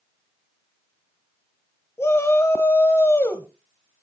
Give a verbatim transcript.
Woo!